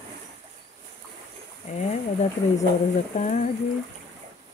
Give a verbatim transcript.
É, vai dar três horas da tarde.